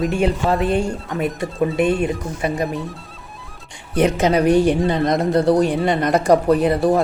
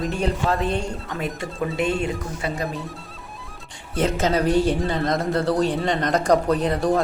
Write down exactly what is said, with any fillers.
விடியல் பாதையை அமைத்து கொண்டே இருக்கும் தங்கமே. ஏற்கனவே என்ன நடந்ததோ என்ன நடக்கப் போகிறதோ